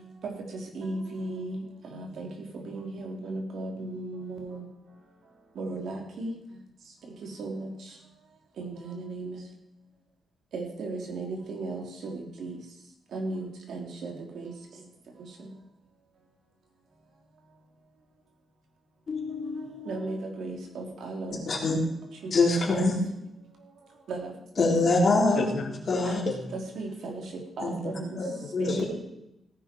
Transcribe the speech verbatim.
Prophetess Evie, uh, thank you for being here, woman of God. Mo- Morolaki, thank you so much. Amen and amen. If there isn't anything else, shall we please unmute and share the grace and fellowship? Now may the grace of our Lord Jesus Christ, the love of the love of God, the sweet fellowship of the Holy Spirit